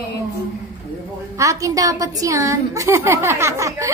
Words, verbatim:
Akin dapat yan.